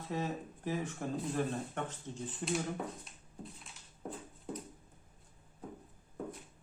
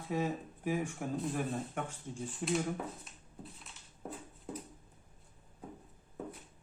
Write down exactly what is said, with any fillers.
F B üçgeninin üzerine yapıştırıcıyı sürüyorum.